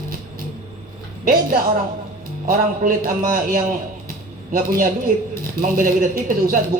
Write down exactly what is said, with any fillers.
Beda orang orang pelit sama yang nggak punya duit. Emang beda-beda tipis. Ustaz,